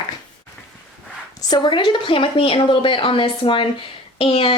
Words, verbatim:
So we're gonna do the plan with me in a little bit on this one, and